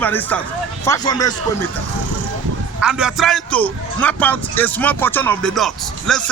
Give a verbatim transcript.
for instance, five hundred square meters, and we are trying to map out a small portion of the dots. Let's say